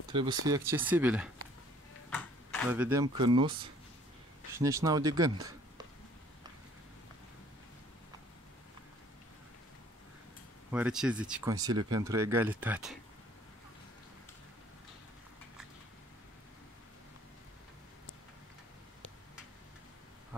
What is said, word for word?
trebuie să fie accesibile. Dar vedem că nu-s și nici n-au de gând. Oare ce zice Consiliul pentru Egalitate?